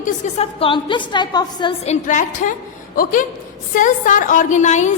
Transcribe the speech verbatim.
किसके साथ, complex type of sales interact हैं। Okay, sales are organised